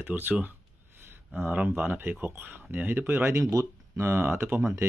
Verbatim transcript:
tur chu ram vana phei khok ne hi te poi riding boot ate po man the